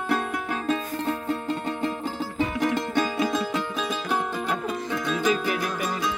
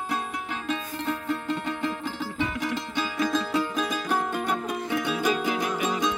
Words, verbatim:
(no speech)